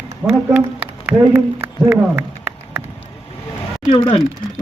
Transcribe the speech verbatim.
வணக்கம். ஜெய் ஹிந்த், ஜெய் பாரத்.